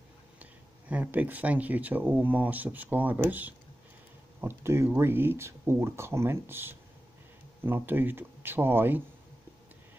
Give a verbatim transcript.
A big thank you to all my subscribers. I do read all the comments and I do try